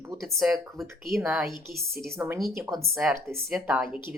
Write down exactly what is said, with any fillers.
бути це квитки на якісь різноманітні концерти, свята, які